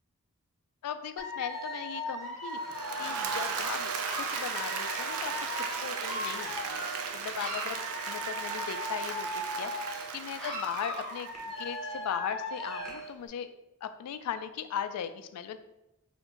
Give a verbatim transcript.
अब देखो स्मेल तो मैं ये कहूँगी कि जब हम खुद बना रहे होते हैं ना तो आपको खुद को इतनी नहीं आती है। मतलब आप अगर मतलब मैंने देखा ये नोटिस किया कि मैं अगर बाहर अपने गेट से बाहर से आऊँ तो मुझे अपने ही खाने की आ जाएगी स्मेल।